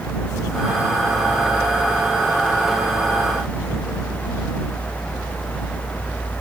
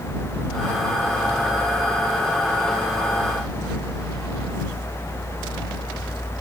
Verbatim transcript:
(no speech)